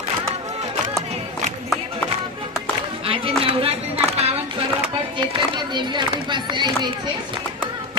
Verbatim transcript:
આજે નવરાત્રીના પાવન પર્વ પર ચૈતન્ય દેવી આપણી પાસે આવી રહી છે.